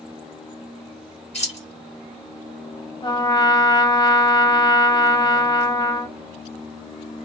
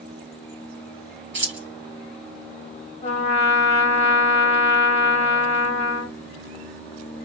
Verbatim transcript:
(no speech)